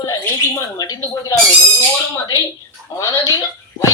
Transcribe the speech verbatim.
நீதிமான் மடிந்து போகிறான், ஒருவரும் அதை மனதில்